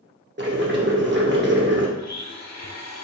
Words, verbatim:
(no speech)